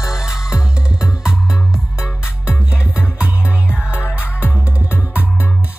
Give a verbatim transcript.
(no speech)